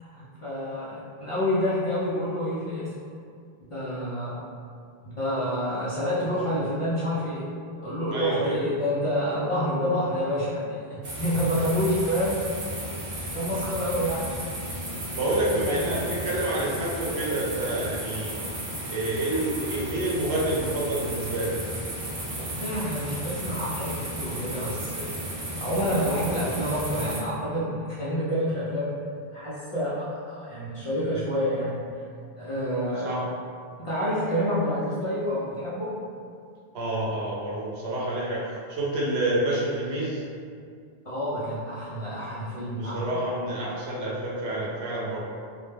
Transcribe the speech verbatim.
فمقوي الضحك أوي بيقول له إيه في الآخر، ده ده سرقت روح الفنان مش عارف إيه، يقول له روح أيوه، أيوه. إيه ده أنت بحر ده بحر يا باشا يعني ما خدوش فاهم، فمسخرة أوي يعني. باقول لك بما إننا بنتكلم عن الفن وكده، أنت يعني آآ إيه ال مين المغني المفضل بالنسبة لك؟ يعني مش باسم حقيقي وكده بس هو أنا باحب الأفلام أكتر يعني أعتقد لإن كانت الأفلام حاسة أ يعني شيقة شوية يعني. آآ صح. أنت عارف كريم عبد العزيز طيب أو بتحبه؟ آه، آه، برضه بصراحة ليه حاجة شُفت ال الباشا تلميذ؟ آه ده كان أحلى، أحلى فيلم عمله. بصراحة من أحسن الأفلام فعلًا، فعلًا برضه.